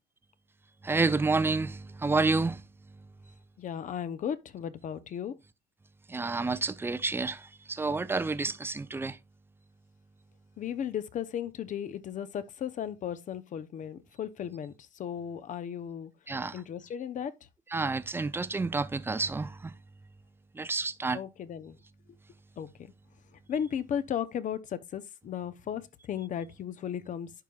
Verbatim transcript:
Hey, good morning. How are you? Yeah, I'm good. What about you? Yeah, I'm also great here. So, what are we discussing today? We will discussing today it is a success and personal fulfillment. fulfillment. So, are you Yeah, interested in that? yeah, it's an interesting topic also. Let's start. Okay then. Okay. When people talk about success, the first thing that usually comes